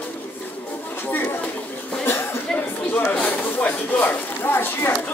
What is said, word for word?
Удар, удар.